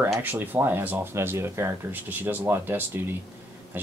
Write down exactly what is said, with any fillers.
actually fly as often as the other characters because she does a lot of desk duty.